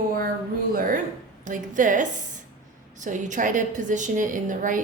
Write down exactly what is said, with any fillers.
your ruler like this. So you try to position it in the right